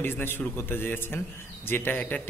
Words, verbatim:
business শুরু করতে চেয়েছেন, যেটা একটা